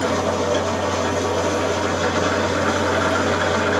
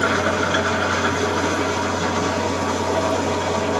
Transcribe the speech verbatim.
(no speech)